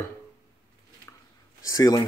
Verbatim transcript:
ceiling